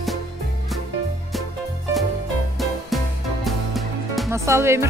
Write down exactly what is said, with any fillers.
Masal ve Emir